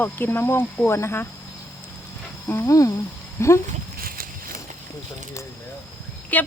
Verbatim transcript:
กินมะม่วงกวนนะคะอืมเก็บ